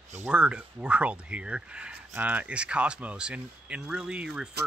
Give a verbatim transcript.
the word world here uh, is cosmos, and, and really refer